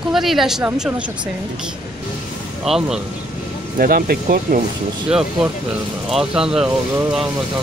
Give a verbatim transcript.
Kulları ilaçlanmış, ona çok sevindik. Almadım. Neden, pek korkmuyor musunuz? Yok, korkmuyorum. Alsan da olur, almasan